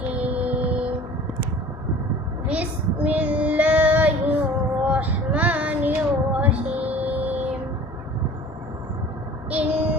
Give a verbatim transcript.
بسم الله الرحمن الرحيم.